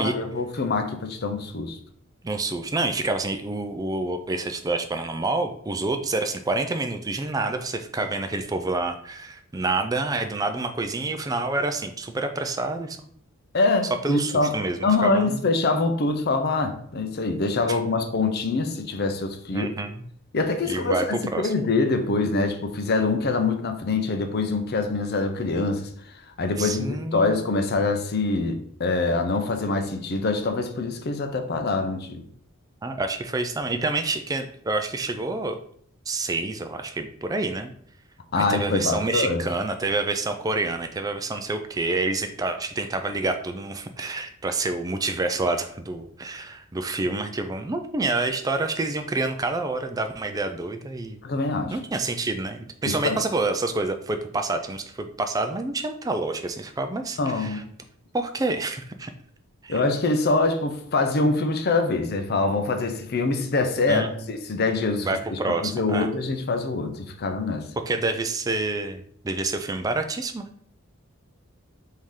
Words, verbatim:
Eu vou filmar aqui pra te dar um susto. No susto. Não, e ficava assim, o, o, esse Atividade Paranormal, os outros eram assim, quarenta minutos de nada, você ficar vendo aquele povo lá, nada, aí do nada uma coisinha, e o final era assim, super apressado, só, só É, pelo eles susto só. mesmo, Não, ficava. eles fechavam tudo, falavam, ah, é isso aí. Deixavam algumas pontinhas se tivesse outro fio. Uhum. E até que eles E vai começaram a pro se próximo. perder depois, né? Tipo, fizeram um que era muito na frente, aí depois um que as meninas eram crianças. Aí depois as histórias Sim. começaram a se, é, a não fazer mais sentido. Acho que talvez por isso que eles até pararam de. Ah, acho que foi isso também. E também, che- que- eu acho que chegou seis, eu acho que por aí, né? Aí teve Ai, a foi versão bastante. mexicana, teve a versão coreana, aí teve a versão não sei o quê. Aí eles tenta- acho que tentavam ligar tudo no- pra ser o multiverso lá do, do, do filme, mas tipo, não tinha. A história, acho que eles iam criando cada hora, dava uma ideia doida e Eu também não acho. tinha sentido, né? Principalmente quando você Exatamente. falou essas coisas, foi pro passado, tinha uns que foi pro passado, mas não tinha muita lógica, assim, você ficava, mas Não. por quê? Eu acho que eles só, tipo, faziam um filme de cada vez. Eles falavam, vamos fazer esse filme, se der certo, Hum, se, se der dinheiro vai pro suficiente para fazer próximo. o outro, a É. gente faz o outro. E ficavam nessa. Porque deve ser. Devia ser um filme baratíssimo.